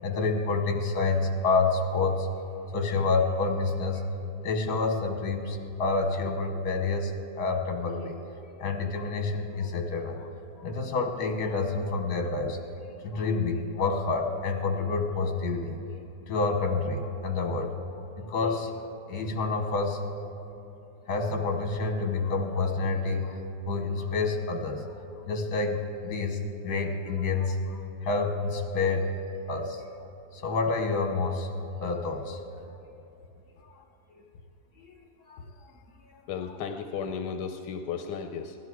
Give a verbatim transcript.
whether in politics, science, arts, sports, social work, or business. They show us that dreams are achievable, barriers are temporary, and determination is eternal. Let us all take a lesson from their lives to dream big, work hard, and contribute positively to our country and the world. Because each one of us has the potential to become a personality who inspires others, just like these great Indians have inspired us. So, what are your most uh, thoughts? Well, thank you for naming those few personalities.